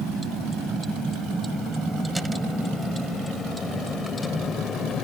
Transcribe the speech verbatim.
(no speech)